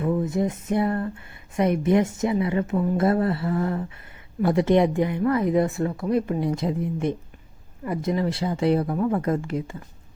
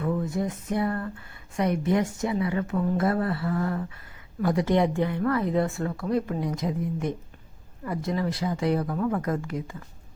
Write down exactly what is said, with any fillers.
భోజస్య శైభ్యశ్చ నరపుంగవః. మొదటి అధ్యాయము ఐదవ శ్లోకము ఇప్పుడు నేను చదివింది. అర్జున విషాదయోగము భగవద్గీత.